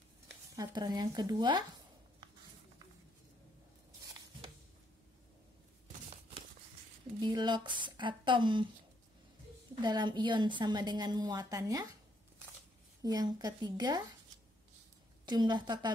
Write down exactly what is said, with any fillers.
Pattern yang kedua, bilox atom dalam ion sama dengan muatannya. Yang ketiga, jumlah total